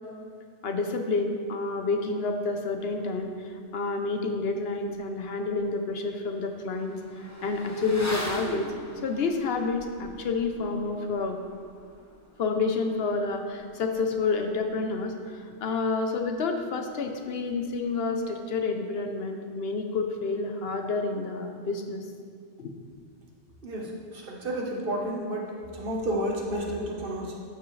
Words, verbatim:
A discipline, uh, waking up the certain time, uh, meeting deadlines, and handling the pressure from the clients, and achieving the targets. So these habits actually form of uh, foundation for uh, successful entrepreneurs. Uh, so without first experiencing a structured environment, many could fail harder in the business. Yes, structure is important, but some of the world's best entrepreneurs